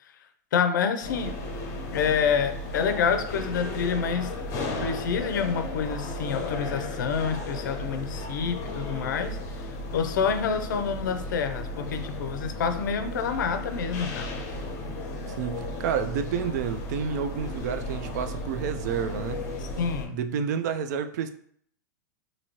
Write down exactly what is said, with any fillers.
Tá, mas assim, é, é legal as coisas da trilha, mas precisa de alguma coisa assim, autorização especial do município e tudo mais? Ou só em relação ao dono das terras? Porque, tipo, vocês passam mesmo pela mata mesmo, cara. Sim. Cara, dependendo, tem alguns lugares que a gente passa por reserva, né? Sim. Dependendo da reserva,